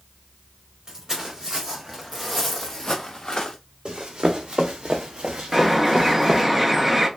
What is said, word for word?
(no speech)